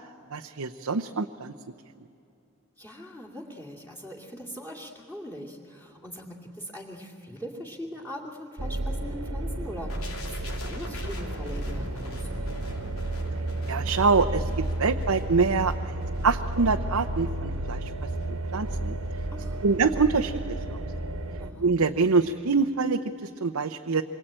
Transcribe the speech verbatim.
was wir sonst von Pflanzen kennen. Ja, wirklich. Also ich finde das so erstaunlich. Und sag mal, gibt es eigentlich viele verschiedene Arten von fleischfressenden Pflanzen oder ist die Todesflügelfalle hier groß? Ja, schau, es gibt weltweit mehr als achthundert Arten von fleischfressenden Pflanzen. Sie sehen ganz unterschiedlich aus. Aha. In der Venusfliegenfalle gibt es zum Beispiel